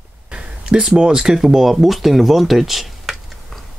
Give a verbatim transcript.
This board is capable of boosting the voltage